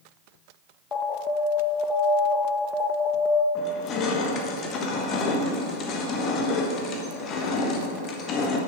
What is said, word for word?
(no speech)